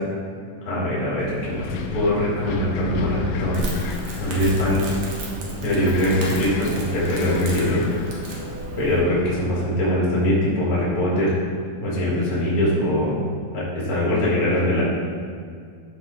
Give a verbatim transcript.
A ver, a ver, ¿qué más te puedo recomendar para acá? Así están, ya yo creo que libros que ya te recomiendo. Pero creo que son bastante buenos también, tipo Harry Potter, o El Señor de los Anillos, o esta Guardia Guerrera de la